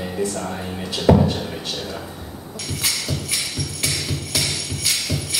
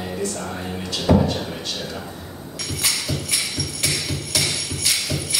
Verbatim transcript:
design, eccetera, eccetera, eccetera.